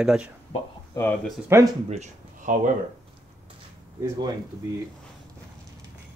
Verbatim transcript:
I got you. But uh, the suspension bridge, however, is going to be